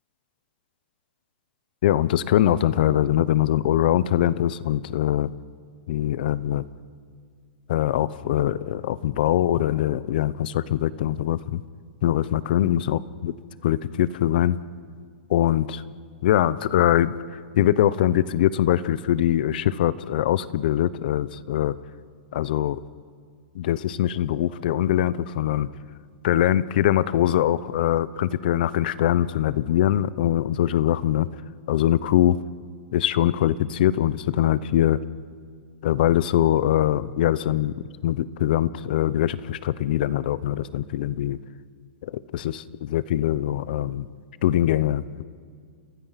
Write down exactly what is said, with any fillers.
Ja, und das können auch dann teilweise, ne, wenn man so ein Allround-Talent ist und äh, die äh, äh, auch äh, auf dem Bau oder in der ja, im Construction-Sektor und sowas, ne, nur was man können, muss auch qualifiziert für sein. Und ja, und, äh, hier wird er auch dann dezidiert zum Beispiel für die äh, Schifffahrt äh, ausgebildet. Als, äh, also das ist nicht ein Beruf, der ungelernt ist, sondern da lernt jeder Matrose auch äh, prinzipiell nach den Sternen zu navigieren äh, und solche Sachen. Ne? Also eine Crew ist schon qualifiziert und es wird dann halt hier, äh, weil das so, äh, ja, das ist ein, eine gesamtgesellschaftliche äh, Strategie dann halt auch, ne? Dass dann viele, die, äh, das ist sehr viele so ähm, Studiengänge